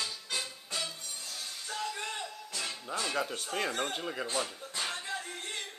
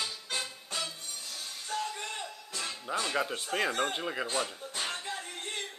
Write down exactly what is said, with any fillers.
Now I got to spin, don't you? Look at it, watch it.